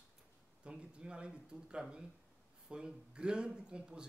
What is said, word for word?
Então Guitinho, além de tudo, para mim, foi um grande compositor.